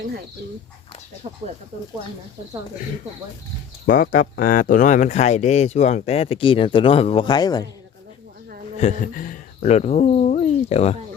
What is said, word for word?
ให้เป็นแต่เขาเปลือกกับต้นกล้วยนะต้นซองจะกินขบไว้บ่กับอ่าตัวน้อยมันไข่เด้ช่วงแต่ตะกี้น่ะตัวน้อยบ่ไข่บัดลดหัวอาหารลดโอ้ยจังว่า